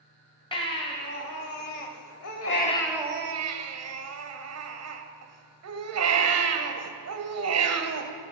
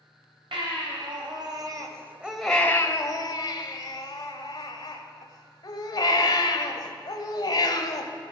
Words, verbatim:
(no speech)